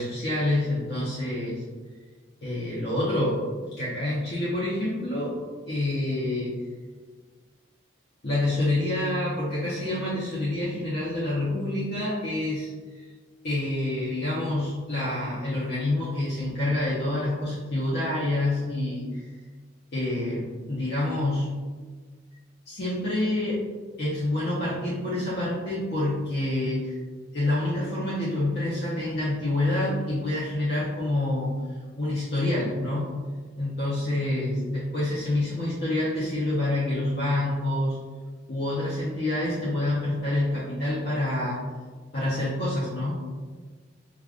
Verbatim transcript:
sociales. Entonces, eh, lo otro, que acá en Chile, por ejemplo, eh, la tesorería, porque acá se llama Tesorería General de la República, es, eh, digamos, la, el organismo que se encarga de todas las cosas tributarias y, eh, digamos, siempre es bueno partir por esa parte porque es la única forma que tu empresa tenga antigüedad y pueda generar como un historial, ¿no? Entonces, después ese mismo historial te sirve para que los bancos u otras entidades te puedan prestar el capital para, para hacer cosas, ¿no?